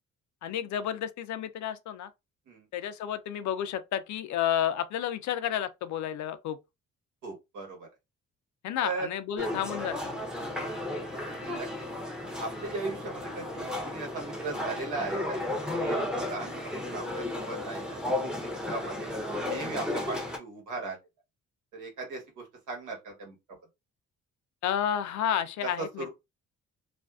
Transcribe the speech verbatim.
आणि एक जबरदस्तीचा मित्र असतो ना, हं. त्याच्यासोबत तुम्ही बघू शकता, की अ, आपल्याला विचार करायला लागतो बोलायला खूप. खूप बरोबर आहे. आहे ना? तर आणि बोलणं थांबून जातं. आपल्याच्या आयुष्यामध्ये कधी असा मित्र झालेला आहे का? की बघा एक आपल्या सोबत आहे, दुःखामध्ये नेहमी आपल्या पाठीशी उभा राहिलेला आहे. तर एखादी अशी गोष्ट सांगणार का त्या मित्राबद्दल? अ, हां, असे कसं आहेत सुरू मित्र.